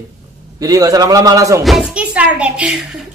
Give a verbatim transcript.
Jadi nggak usah lama-lama, langsung. Let's get started.